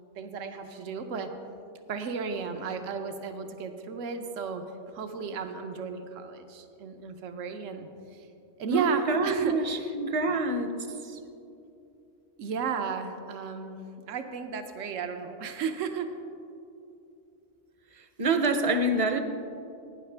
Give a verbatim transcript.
things that I have to do, but but here I am. I, I was able to get through it, so hopefully I'm, I'm joining college in, in February, and and yeah. Oh my gosh, congrats. Yeah, um, I think that's great. I don't know. No, that's, I mean, that